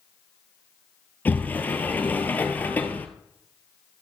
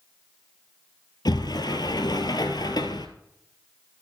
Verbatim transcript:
(no speech)